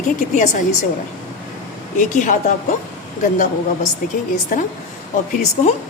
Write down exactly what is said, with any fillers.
देखिए कितनी आसानी से हो रहा है। एक ही हाथ आपका गंदा होगा बस, देखिए इस तरह, और फिर इसको हम